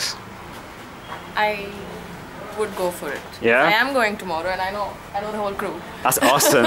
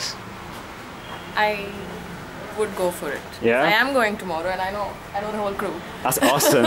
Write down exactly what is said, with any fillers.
I would go for it. Yeah? I am going tomorrow and I know I know the whole crew. That's awesome.